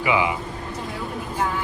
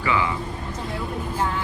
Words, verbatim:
엄청 배고프니까